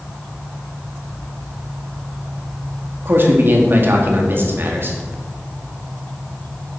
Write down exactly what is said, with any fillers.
Of course, we begin by talking on business matters.